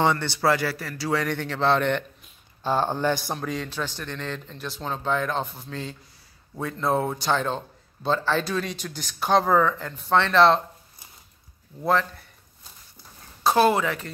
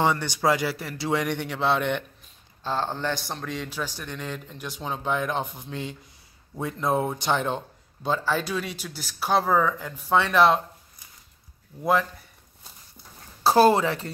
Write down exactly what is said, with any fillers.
on this project and do anything about it uh, unless somebody interested in it and just want to buy it off of me with no title. But I do need to discover and find out what code I can